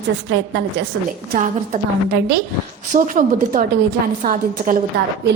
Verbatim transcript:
చేసే ప్రయత్నాలు చేస్తుంది. జాగ్రత్తగా ఉండండి. సూక్ష్మ బుద్ధితోటి విజయాన్ని సాధించగలుగుతారు.